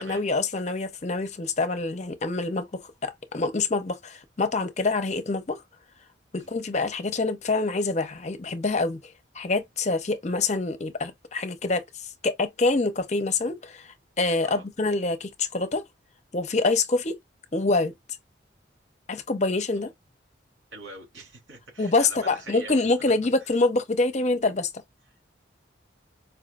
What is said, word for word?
ناوية أصلا، ناوية في ناوية في المستقبل يعني أعمل مطبخ، م- مش مطبخ، مطعم كده على هيئة مطبخ. ويكون في بقى الحاجات اللي أنا فعلا عايزة أبيعها، عاي- بحبها قوي. حاجات في مثلا يبقى حاجة كده ك- كأنه كافيه مثلا. آه، أطبخ أنا الكيكة شوكولاتة، وفي آيس كوفي وورد. عارف الكومباينيشن ده؟ حلو قوي. انا وباستا بقى، بتخيله ممكن ممكن أجيبك في المطبخ بتاعي تعمل أنت الباستا.